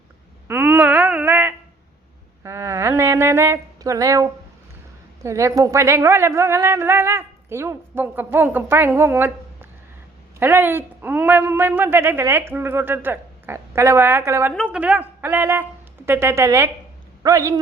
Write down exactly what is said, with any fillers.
มาแล้วอ่าแน่แน่แน่ชวนเร็วชวนเร็วปุ่งไปแดงร้อยแล้วร้อยกันแล้วไปเลยละกี่ยุ่งปุ่งกับปุ่งกับแป้งวงเลยอะไรไม่ไม่ไม่ไปแดงแต่เล็กก็เลยว่าก็เลยว่านุกกันเรื่องอะไรอะไรแต่แต่แต่เล็กร้อยยิง